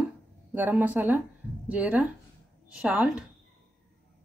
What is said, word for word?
garam masala, జీరా, salt,